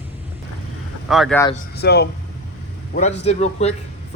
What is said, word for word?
All right, guys. So what I just did real quick